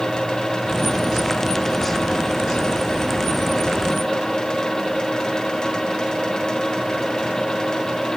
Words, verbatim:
(no speech)